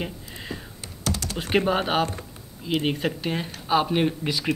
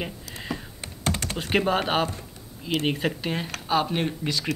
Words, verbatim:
उसके बाद आप ये देख सकते हैं, आपने डिस्क्रिप्शन